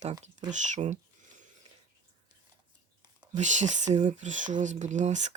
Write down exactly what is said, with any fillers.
так і прошу. Вищі сили, прошу вас, будь ласка.